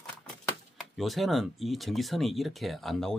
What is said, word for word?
요새는 이 전기선이 이렇게 안 나오죠.